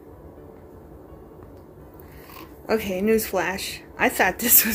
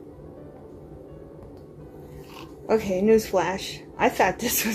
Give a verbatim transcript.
Okay, newsflash. I thought this was